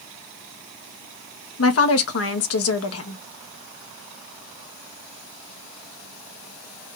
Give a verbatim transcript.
My father's clients deserted him.